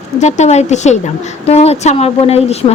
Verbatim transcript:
যাত্রাবাড়িতে সেই দাম। তো হচ্ছে আমার বোনের ইলিশ মাছ